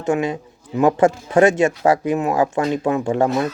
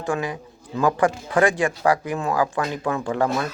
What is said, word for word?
ખેડૂતોને મફત ફરજિયાત પાક વીમો આપવાની પણ ભલામણ